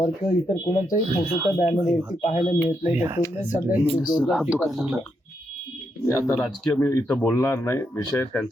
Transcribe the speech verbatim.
इतर कोणाचाही फोटो त्या बॅनरवरती पाहायला मिळत नाही, त्याच्यामुळे सगळ्यांची जोरदार टीका. आता राजकीय मी इथं बोलणार नाही, विषय त्यांचा